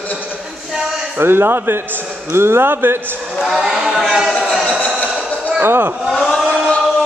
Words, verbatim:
Love it. Love it. Oh.